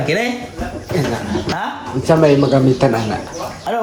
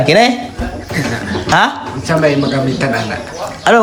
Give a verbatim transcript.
Kini? Ha? Isa may magamitan, anak. Ano?